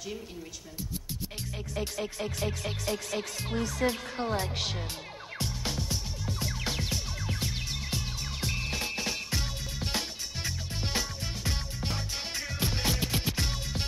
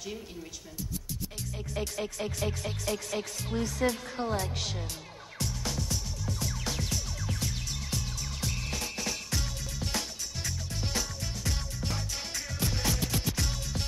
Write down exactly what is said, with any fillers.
Gym enrichment. Ex, ex, ex, ex, ex, ex, ex, ex, exclusive collection.